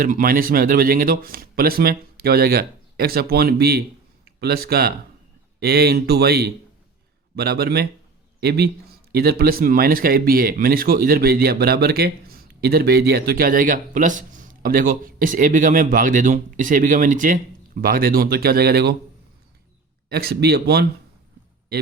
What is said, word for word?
Minus में उधर भेजेंगे तो प्लस में क्या हो जाएगा, एक्स अपॉन बी प्लस का ए इंटू वाई बराबर में ए बी, इधर प्लस माइनस का ए बी है, मैंने इसको इधर भेज दिया, बराबर के इधर भेज दिया, तो क्या आ जाएगा प्लस। अब देखो इस ए बी का मैं भाग दे दूँ, इस ए बी का मैं नीचे भाग दे दूँ, तो क्या हो जाएगा, देखो एक्स बी अपॉन ए